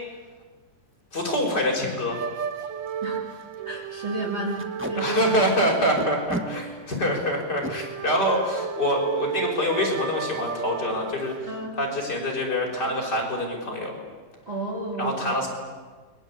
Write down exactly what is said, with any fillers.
不痛快的情歌。十点半。然后我我那个朋友为什么那么喜欢陶喆呢？就是他之前在这边谈了个韩国的女朋友，哦，然后谈了